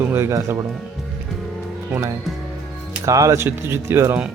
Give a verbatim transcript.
தூங்குறதுக்கு ஆசைப்படும் பூனை. காலை சுற்றி சுற்றி வரும்.